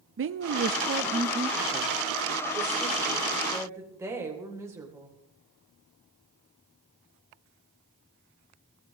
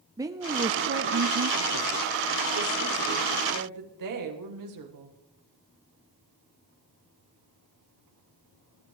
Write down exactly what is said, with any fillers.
Bingley was quite uncomfortable. His sisters declared that they were miserable.